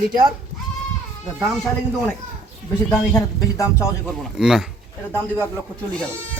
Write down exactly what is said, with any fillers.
Litre দাম চাইলে কিন্তু অনেক বেশি দাম, এখানে বেশি দাম চাওয়া করবো না, না এটার দাম দিব এক লক্ষ চল্লিশ হাজার।